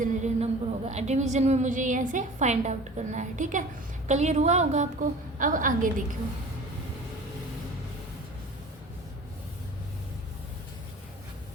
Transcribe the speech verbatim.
Generator number होगा। Division में मुझे यहाँ से फाइंड आउट करना है, ठीक है। क्लियर हुआ होगा आपको। अब आगे देखो,